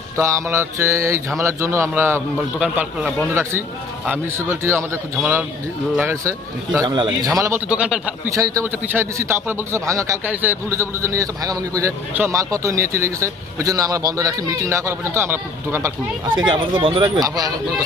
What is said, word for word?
তো আমরা হচ্ছে এই ঝামেলার জন্য আমরা দোকান বন্ধ রাখছি। আর মিউনিসিপ্যালিটিও আমাদের খুব ঝামেলা লাগাইছে। ঝামেলা বলতে দোকানপাট পিছাই দিতে বলছে, পিছাই দিচ্ছি। তারপরে বলতেছে ভাঙা, কালকে এসে বুলেছে বুলেছে নিয়ে এসে ভাঙা ভাঙি করে সব মালপত্র নিয়ে চলে গেছে। ওই জন্য আমরা বন্ধ রাখছি। মিটিং না করা পর্যন্ত আমরা দোকানপাট খুলবো। আজকে কি আপাতত বন্ধ রাখবেন?